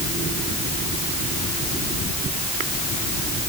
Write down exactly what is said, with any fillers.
(no speech)